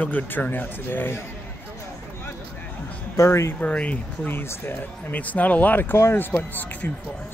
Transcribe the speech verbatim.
Real good turnout today. Very, very pleased that, I mean, it's not a lot of cars, but it's a few cars.